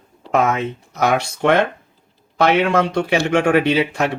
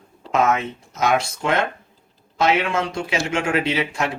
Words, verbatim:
পাই আর square. পাই এর মান তো ক্যালকুলেটরে ডিরেক্ট থাকবে।